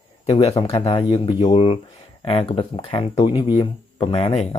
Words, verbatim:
Chẳng việc sầm khăn ta dương bị dồn à cũng là sầm khăn tôi ní viêm bẩm má này